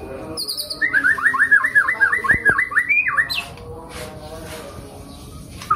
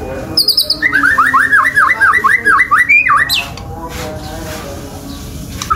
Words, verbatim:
(no speech)